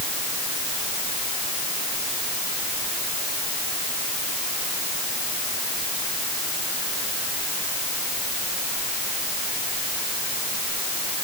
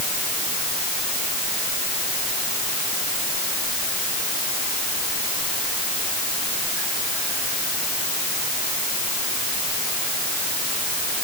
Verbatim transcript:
(no speech)